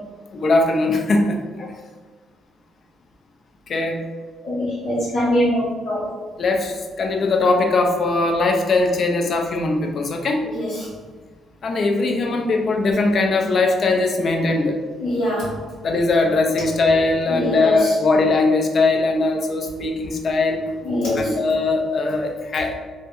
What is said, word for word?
Good afternoon. Okay, Okay, let's continue with the topic. let's continue the topic of uh, lifestyle changes of human peoples. Okay, Yes. and every human people different kind of lifestyle is maintained. Yeah. That is a dressing style and uh, Yes. body language style and also speaking style and Yes. uh, uh, ha-